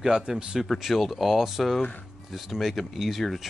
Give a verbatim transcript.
Got them super chilled also, just to make them easier to